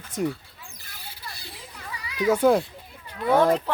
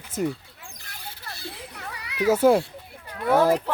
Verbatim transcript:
ঠিক আছে।